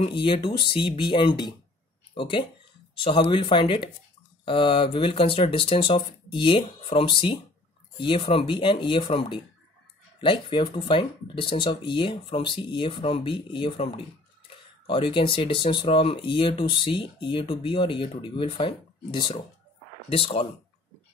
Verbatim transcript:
E A to C, B and D. Okay, so how we will find it? Uh, we will consider distance of E A from C, E A from B and E A from D. Like we have to find distance of E A from C, E A from B, E A from D. Or you can say distance from E A to C, E A to B or E A to D. We will find this row, this column.